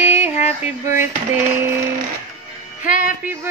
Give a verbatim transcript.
Happy birthday! Happy birthday!